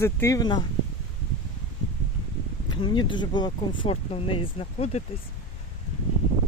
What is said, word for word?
Позитивна. Мені дуже було комфортно в неї знаходитись.